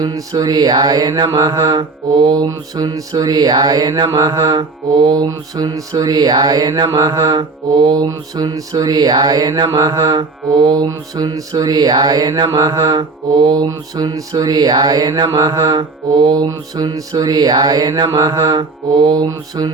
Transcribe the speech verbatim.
सुनसूर्याय नमः। ओम सुनसूर्याय नमः। ओम सुनसूर्याय नमः। ओम सुनसूर्याय नमः। ओम सुनसूर्याय नमः। ओम सुनसूर्याय नमः। ओम सुनसूर्याय नमः। ओम सुन